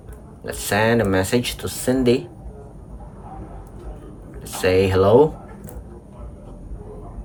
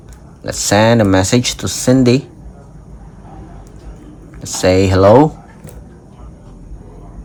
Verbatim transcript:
Let's send a message to Cindy. Let's say hello.